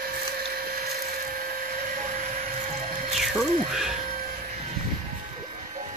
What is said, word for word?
True.